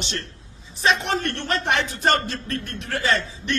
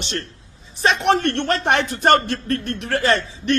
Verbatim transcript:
Secondly, you went ahead to tell the the the, the, uh, the